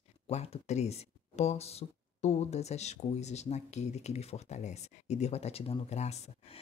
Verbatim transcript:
quatro, treze. Posso todas as coisas naquele que me fortalece. E Deus vai estar te dando graça